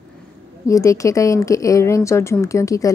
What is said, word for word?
ये देखिएगा, ये इनके इयररिंग्स और झुमकियों की